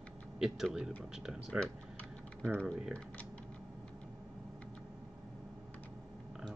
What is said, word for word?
Italy a bunch of times. Alright, where are we here?